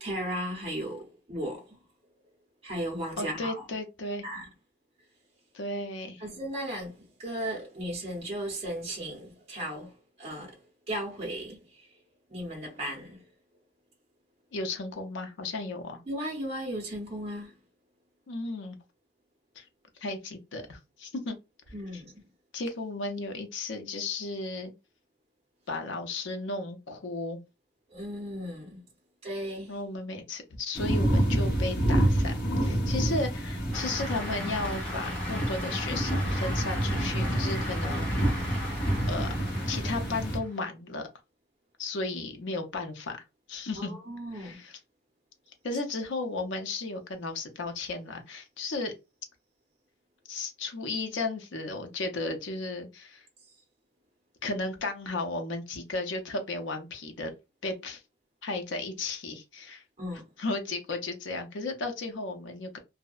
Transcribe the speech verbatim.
Tara 还有我，还有黄哦，家对豪。对对对，可是那两个女生就申请调呃调回你们的班。有成功吗？好像有哦。有啊有啊，有成功啊。嗯，不太记得。嗯，结果我们有一次就是把老师弄哭，嗯，对，然后我们每次，所以我们就被打散。其实，其实他们要把更多的学生分散出去，可是可能呃其他班都满了，所以没有办法。哦，可是之后我们是有跟老师道歉了，就是初一这样子，我觉得就是可能刚好我们几个就特别顽皮的被派在一起，嗯，然后结果就这样。可是到最后我们又跟